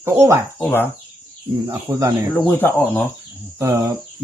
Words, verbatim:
ก็โอ้บ่โอ้บ่อืมอะโคตาเนี่ยลงไว้จะออกเนาะเอ่อ